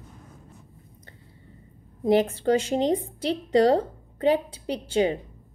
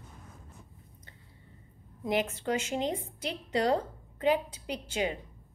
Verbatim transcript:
Next question is tick the correct picture.